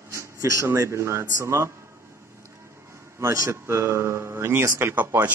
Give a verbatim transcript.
фешенебельная цена. Значит, несколько пачек